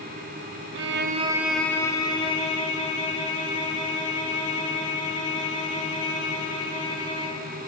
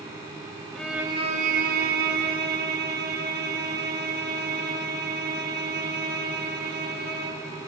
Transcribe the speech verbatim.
(no speech)